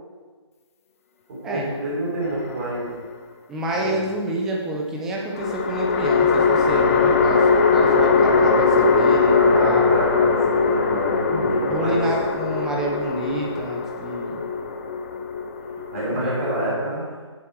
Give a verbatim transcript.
É. Eles não têm muito mais. Mas eles humilham, pô, que nem aconteceu com o Lampião. Não sei se você viu, a cabeça dele. Bullying lá com Maria Bonita. Antes que... Aí eu falei aquela época.